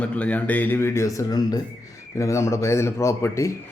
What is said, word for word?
പറ്റില്ല. ഞാൻ daily videos ഇടുന്നുണ്ട്. പിന്നെ നമ്മുടെ പേജിൽ പ്രോപ്പർട്ടി